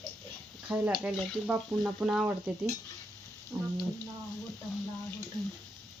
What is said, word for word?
खायला काय की बापूंना पण आवडते ती. आणि